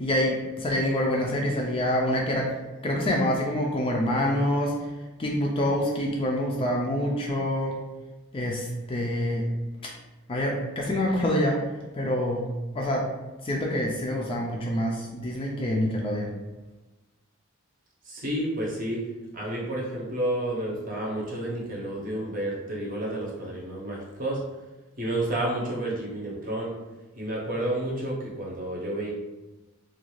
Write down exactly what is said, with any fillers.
Y ahí salían igual buenas series, salía una que era, creo que se llamaba así como, como Hermanos, Kick Butowski, que igual me gustaba mucho. Este. Ay, casi no me acuerdo ya, pero, o sea, siento que sí me gustaba mucho más Disney que Nickelodeon. Sí, pues sí. A mí, por ejemplo, me gustaba mucho de Nickelodeon ver, te digo, las de los Padrinos Mágicos. Y me gustaba mucho ver Jimmy Neutron. Y me acuerdo mucho que cuando yo veía